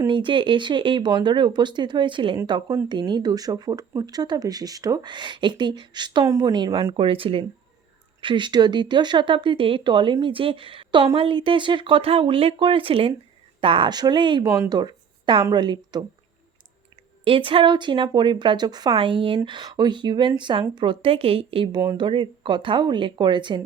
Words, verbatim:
নিজে এসে এই বন্দরে উপস্থিত হয়েছিলেন, তখন তিনি দুশো ফুট উচ্চতা বিশিষ্ট একটি স্তম্ভ নির্মাণ করেছিলেন। খ্রিস্টীয় দ্বিতীয় শতাব্দীতে টলেমি যে তমালিতেসের কথা উল্লেখ করেছিলেন তা আসলে এই বন্দর তাম্রলিপ্ত। এছাড়াও চীনা পরিব্রাজক ফাইয়েন ও হিউয়েনসাং প্রত্যেকেই এই বন্দরের কথা উল্লেখ করেছেন।